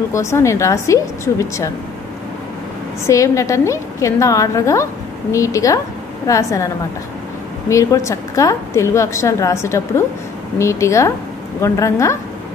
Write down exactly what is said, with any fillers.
కోసం నేను రాసి చూపించాను. సేమ్ లెటర్ని కింద ఆర్డర్గా నీట్గా రాశాను అనమాట. మీరు కూడా చక్కగా తెలుగు అక్షరాలు రాసేటప్పుడు నీట్గా గుండ్రంగా